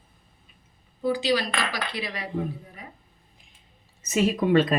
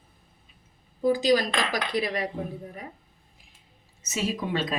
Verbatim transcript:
ಪೂರ್ತಿ ಒಂದು ಕಪ್ ಅಕ್ಕಿ ರವೆ ಹಾಕೊಂಡಿದ್ದಾರೆ. ಸಿಹಿ ಕುಂಬಳಕಾಯಿ